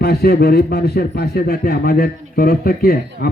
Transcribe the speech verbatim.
পাশে গরিব মানুষের পাশে যাতে আমাদের তরফ থেকে